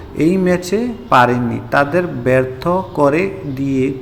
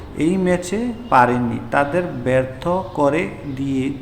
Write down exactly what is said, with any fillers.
এই ম্যাচে পারেনি, তাদের ব্যর্থ করে দিয়ে